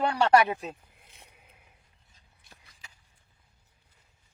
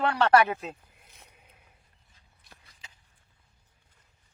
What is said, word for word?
মাথা গেছে।